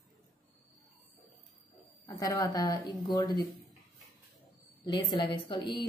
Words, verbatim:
ఆ తర్వాత ఈ గోల్డ్ది లేస్ ఇలా వేసుకోవాలి. ఈ